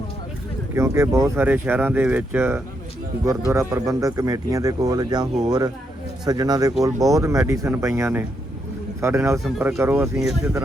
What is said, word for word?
ਕਿਉਂਕਿ ਬਹੁਤ ਸਾਰੇ ਸ਼ਹਿਰਾਂ ਦੇ ਵਿੱਚ ਗੁਰਦੁਆਰਾ ਪ੍ਰਬੰਧਕ ਕਮੇਟੀਆਂ ਦੇ ਕੋਲ ਜਾਂ ਹੋਰ ਸੱਜਣਾ ਦੇ ਕੋਲ ਬਹੁਤ ਮੈਡੀਸਨ ਪਈਆਂ ਨੇ। ਸਾਡੇ ਨਾਲ ਸੰਪਰਕ ਕਰੋ। ਅਸੀਂ ਇਸੇ ਤਰ੍ਹਾਂ